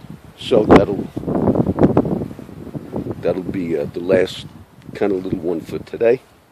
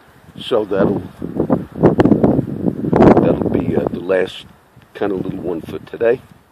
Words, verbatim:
So that'll that'll be uh, the last kind of little one for today.